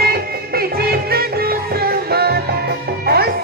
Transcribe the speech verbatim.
(no speech)